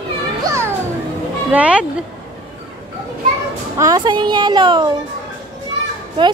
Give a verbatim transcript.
Red? Ah, saan yung yellow?